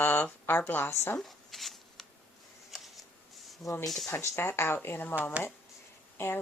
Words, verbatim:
of our blossom. We'll need to punch that out in a moment.